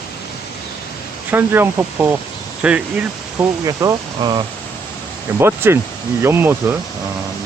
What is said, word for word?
천지연 폭포 제일 일 폭에서 어, 멋진 이 옆모습 어,